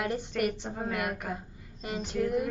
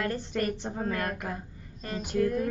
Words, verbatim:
United States of America and to the